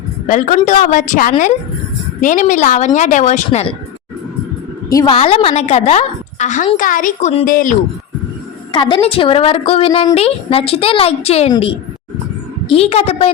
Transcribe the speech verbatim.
Welcome to our channel. నేను మీ Lavanya devotional. ఇవాళ మన కథ అహంకారి కుందేలు. కథని చివరి వరకు వినండి, నచ్చితే లైక్ చేయండి. ఈ కథపై